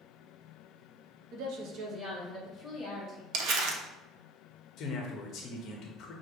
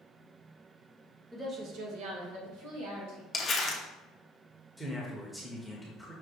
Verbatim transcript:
The Duchess Josiana had a peculiarity. Soon afterwards, he began to